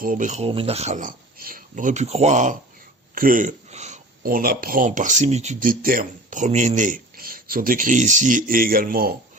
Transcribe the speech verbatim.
On aurait pu croire que on apprend par similitude des termes, premier-né, sont écrits ici et également